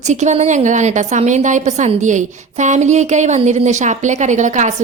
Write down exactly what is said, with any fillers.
ഉച്ചയ്ക്ക് വന്ന ഞങ്ങളാണ് കേട്ടോ. സമയം എന്താ ഇപ്പം സന്ധ്യയായി. ഫാമിലിയൊക്കെയായി വന്നിരുന്ന് ഷാപ്പിലെ കറികളൊക്കെ ആസ്വദിച്ചു